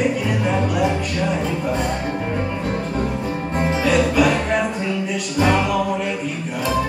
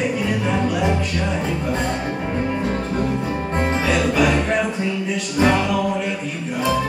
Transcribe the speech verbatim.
in that black shiny bike. Let the background clean this, mama, whatever you got.